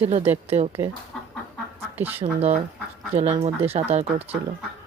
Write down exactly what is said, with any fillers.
ছিল দেখতে ওকে, কি সুন্দর জলের মধ্যে সাঁতার করছিল।